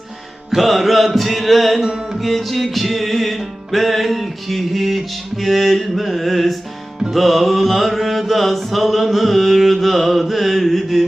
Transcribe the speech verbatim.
Kara tren gecikir, belki hiç gelmez. Dağlarda salınır da derdim